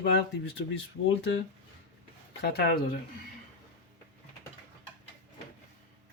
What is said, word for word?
برق دویست و بیست ولت خطر داره.